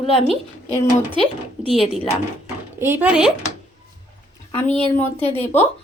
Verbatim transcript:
গুলো আমি এর মধ্যে দিয়ে দিলাম। এইবারে আমি এর মধ্যে দেব